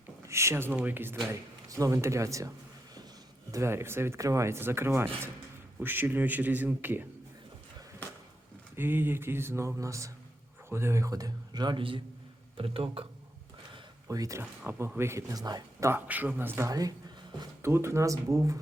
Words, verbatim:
Ще знову якісь двері. Знову вентиляція. Двері. Все відкривається, закривається. Ущільнюючі резинки. І якісь знов у нас входи-виходи. Жалюзі, приток повітря або вихід, не знаю. Так, що в нас далі? Тут у нас був